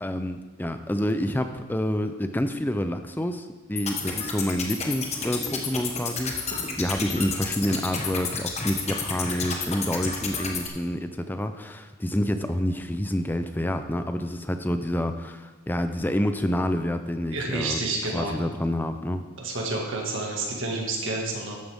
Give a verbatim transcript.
Ähm, ja, also ich habe, äh, ganz viele Relaxos, die das ist so mein Lieblings äh, Pokémon quasi. Die habe ich in verschiedenen Artworks, auch mit Japanisch, in Deutsch, in Englischen et cetera. Die sind jetzt auch nicht Riesengeld wert, ne? Aber das ist halt so dieser, ja, dieser emotionale Wert, den ich äh, Richtig, quasi da genau. dran habe, ne? Das wollte ich auch gerade sagen. Es geht ja nicht ums Geld, sondern